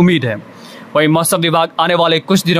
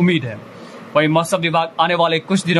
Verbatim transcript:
उम्मीद है। वहीं मौसम विभाग आने वाले कुछ दिनों